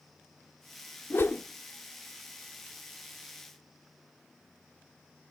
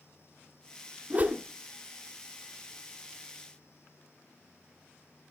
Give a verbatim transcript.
(no speech)